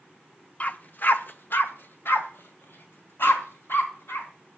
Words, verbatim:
(no speech)